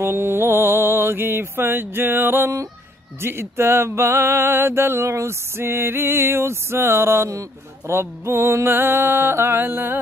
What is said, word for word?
الله فجرا جئت بعد العسر يسرا ربنا أعلى